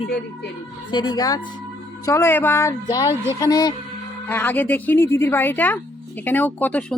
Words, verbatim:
Cherry গাছ। চলো এবার যার যেখানে আগে দেখিনি দিদির বাড়িটা, এখানেও কত সুন্দর